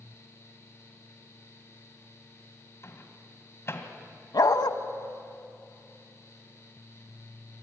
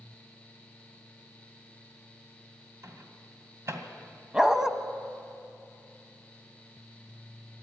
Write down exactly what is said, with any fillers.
(no speech)